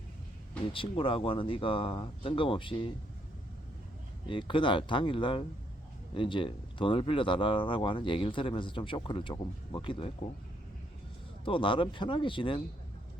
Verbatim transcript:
이 친구라고 하는 이가 뜬금없이 이 그날 당일날 이제 돈을 빌려달라고 하는 얘기를 들으면서 좀 쇼크를 조금 먹기도 했고, 또 나름 편하게 지낸